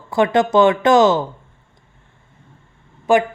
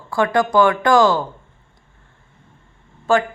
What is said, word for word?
खटपट पट